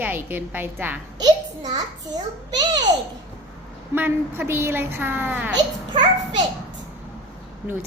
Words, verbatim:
ใหญ่เกินไปจ้ะ It's not too big มันพอดีเลยค่ะ It's perfect หนู